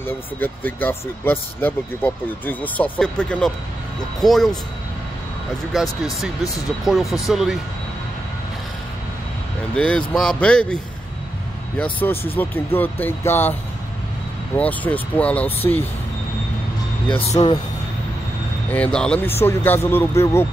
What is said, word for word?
Never forget to thank God for your blessings. Never give up on your dreams. Let's start picking up the coils. As you guys can see, this is the coil facility. And there's my baby. Yes, sir, she's looking good. Thank God. Ross Transport L L C. Yes, sir. And uh, let me show you guys a little bit real quick.